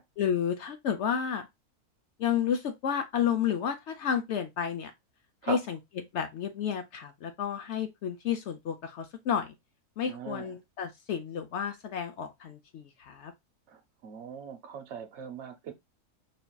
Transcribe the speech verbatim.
หรือถ้าเกิดว่ายังรู้สึกว่าอารมณ์หรือว่าท่าทางเปลี่ยนไปเนี่ยให้ครับสังเกตแบบเงียบๆครับแล้วก็ให้พื้นที่ส่วนตัวกับเขาสักหน่อยไม่อควราตัดสินหรือว่าแสดงออกทันทีครับ อ๋อเข้าใจเพิ่มมากขึ้น